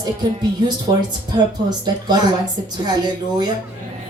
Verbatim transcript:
It can be used for its purpose that God wants it to be. Hallelujah.